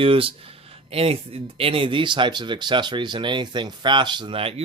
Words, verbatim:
use any any of these types of accessories and anything faster than that, you